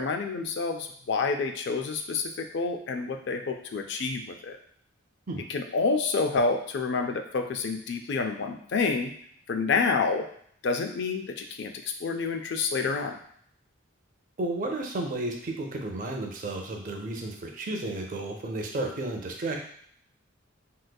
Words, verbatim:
reminding themselves why they chose a specific goal and what they hope to achieve with it. Hmm. It can also help to remember that focusing deeply on one thing for now doesn't mean that you can't explore new interests later on. Well, what are some ways people could remind themselves of their reasons for choosing a goal when they start feeling distracted?